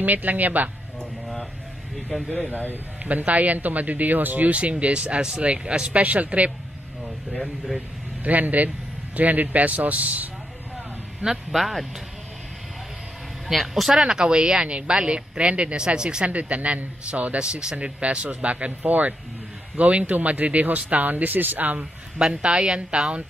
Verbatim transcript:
Mate lang niya ba? Oh, mga ikan dire na. Bantayan to Madudihos oh. Using this as like a special trip. Oh, three hundred. three hundred? three hundred pesos. Not bad. Yeah, usara nakaway yan. Yung balik, three hundred na sad, six hundred tanan. So, that's six hundred pesos back and forth. Mm. Going to Madridejos town. This is um Bantayan town.